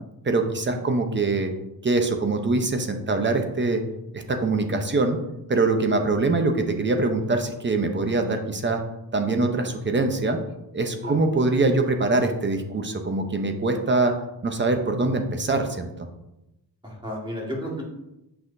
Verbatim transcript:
pero quizás como que, que eso, como tú dices, entablar este, esta comunicación, pero lo que me problema y lo que te quería preguntar, si es que me podrías dar quizás también otra sugerencia, es cómo podría yo preparar este discurso, como que me cuesta no saber por dónde empezar, siento. Ajá, mira, yo creo que